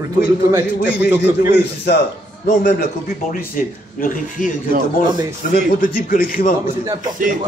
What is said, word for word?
Oui, le oui, oui, oui c'est ça. Non, même la copie pour lui, c'est le réécrire exactement non, non, le même prototype que l'écrivain.